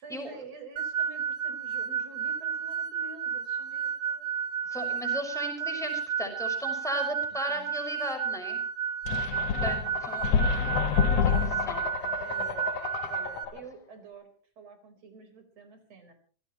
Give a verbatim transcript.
Sei, Eu, sei, esses também apareceram no, jo no jogo e aparece uma data deles, eles são mesmo... São, mas eles são inteligentes, portanto, eles estão-se a adaptar à realidade, não é? Portanto, olha, eu adoro falar contigo, mas vou dizer uma cena.